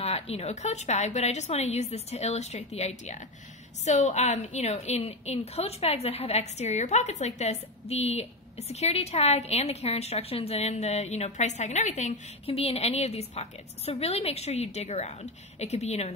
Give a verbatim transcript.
not, you know, a Coach bag, but I just want to use this to illustrate the idea. So, um, you know, in, in Coach bags that have exterior pockets like this, the security tag and the care instructions and the, you know, price tag and everything can be in any of these pockets. So really make sure you dig around. It could be, you know, in